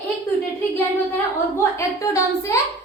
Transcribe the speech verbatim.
एक pituitary gland होता है और वो एक्टोडर्म से